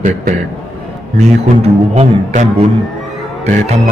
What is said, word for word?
แปลกๆมีคนอยู่ห้องด้านบนแต่ทำไม